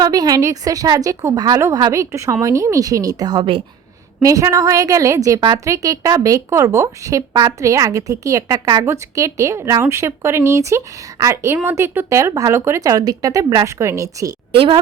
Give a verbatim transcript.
তবে হ্যান্ড উইক্সের সাহায্যে খুব ভালোভাবে একটু সময় নিয়ে মিশিয়ে নিতে হবে। মেশানো হয়ে গেলে যে পাত্রে কেকটা বেক করব সে পাত্রে আগে থেকেই একটা কাগজ কেটে রাউন্ড শেপ করে নিয়েছি আর এর মধ্যে একটু তেল ভালো করে চারদিকটাতে ব্রাশ করে নিচ্ছি। এইভাবে